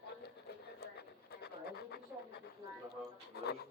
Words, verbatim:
Ага,